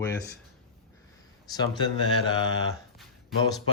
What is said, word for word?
with something that uh, most